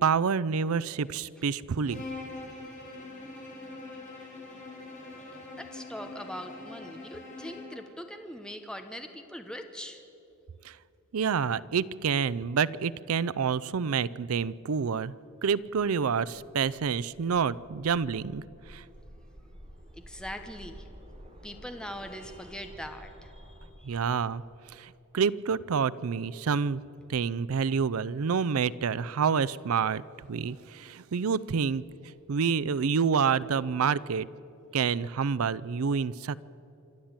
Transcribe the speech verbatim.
Power never shifts peacefully. Let's talk about money. Do you think crypto can make ordinary people rich? Yeah, it can, but it can also make them poor. Crypto rewards patience, not gambling. Exactly. People nowadays forget that. Yeah, crypto taught me something valuable. No matter how smart we you think we you are, the market can humble you in sec-